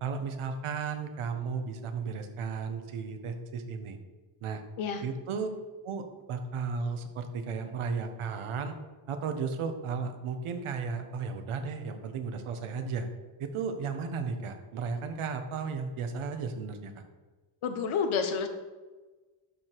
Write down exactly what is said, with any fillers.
Kalau misalkan kamu bisa membereskan si tesis ini, nah Iya. itu kamu bakal seperti kayak merayakan atau justru, eee, mungkin kayak, "Oh ya udah deh yang penting udah selesai aja." Itu yang mana nih, Kak? Merayakan kah atau yang biasa aja sebenarnya, Kak? Oh dulu udah sele